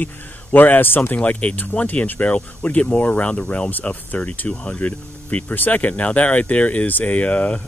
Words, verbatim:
whereas something like a twenty inch barrel would get more around the realms of thirty-two hundred feet per second. Now that right there is a, uh,